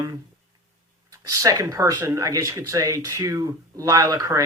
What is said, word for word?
second person, I guess you could say, to Lila Crain.